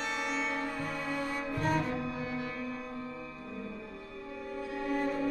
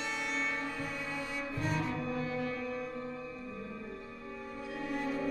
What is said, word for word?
(no speech)